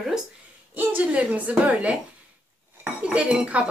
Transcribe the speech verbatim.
İncirlerimizi böyle bir derin kaba